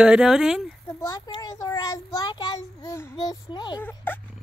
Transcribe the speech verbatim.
Good, Odin? The blackberries are as black as the, the snake.